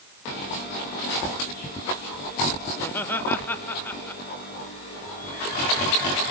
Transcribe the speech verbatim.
(no speech)